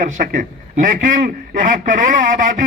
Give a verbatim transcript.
कर सके, लेकिन यहाँ करोड़ों आबादी